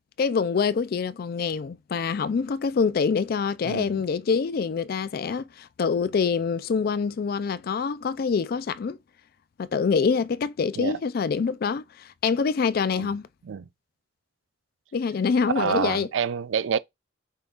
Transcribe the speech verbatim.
Cái vùng quê của chị là còn nghèo và hổng có cái phương tiện để cho trẻ Ừm. em giải trí thì người ta sẽ tự tìm xung quanh, xung quanh là có có cái gì có sẵn và tự nghĩ ra cái cách giải trí Dạ. cái thời điểm lúc đó. Em có biết hai trò này hông? Ừm. Biết hai trò này hông? Là nhảy Ờ, dây. em nhảy nhảy